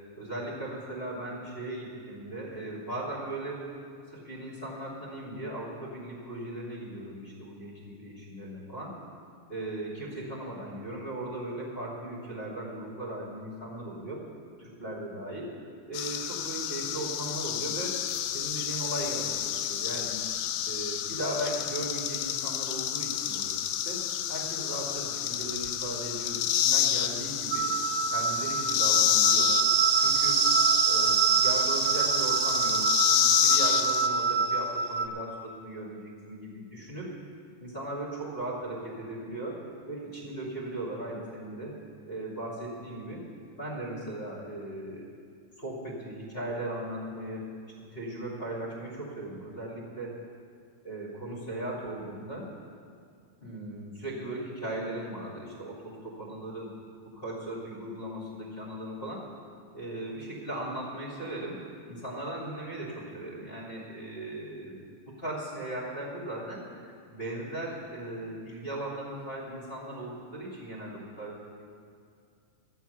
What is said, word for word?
Özellikle mesela ben şeye gittiğimde, eee, bazen böyle sırf yeni insanlar tanıyayım diye Avrupa Birliği projelerine gidiyorum, işte, bu gençlik değişimlerine falan. Eee, kimseyi tanımadan gidiyorum ve orada böyle farklı ülkelerden gruplar hâlinde insanlar oluyor, Türkler de dâhil. Eee, çok böyle keyifli ortamlar oluyor ve senin dediğin olay gerçekleşiyor. Yani, eee, bir daha belki görmeyeceğin insanlar olduğu için o ekipte herkes rahatça düşüncelerini ifade ediyor. İçinden geldiği gibi, kendileri gibi davranabiliyorlar. Çünkü, eee, yargılanacak bir ortam yok. Biri yargılanılmadı, bir hafta sonra bir daha suratını görmeyeceksin gibi düşünüp insanlar böyle çok rahat hareket edebiliyor ve içini dökebiliyorlar aynı senin de, eee, bahsettiğin gibi. Ben de mesela, eee, sohbeti, hikâyeler anlatmayı, işte, tecrübe paylaşmayı çok seviyorum. Özellikle, eee, konu seyahat olduğunda, ımm, sürekli böyle hikâyelerim vardır. İşte, otostop anılarım, bu Couchsurfing uygulamasındaki anılarım falan. Eee, bir şekilde anlatmayı severim. İnsanlardan dinlemeyi de çok severim. Yani, eee, bu tarz seyahatlerde zaten benzer, eee, ilgi alanlarına sahip insanlar oldukları için genelde bu tarz